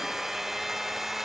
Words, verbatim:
(no speech)